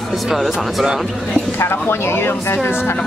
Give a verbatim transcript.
This photo's on his phone. California, you don't get this kind of